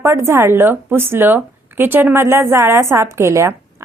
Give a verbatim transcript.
पट झाडलं, पुसलं, किचनमधल्या जाळ्या साफ केल्या